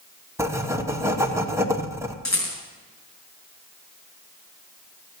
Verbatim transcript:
(no speech)